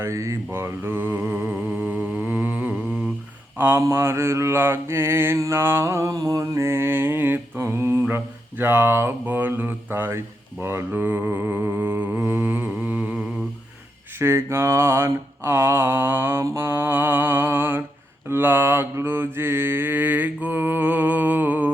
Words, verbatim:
তাই বলো আমার লাগে না মনে তোমরা যা বলো তাই বলো সে গান আমার লাগলো যে গো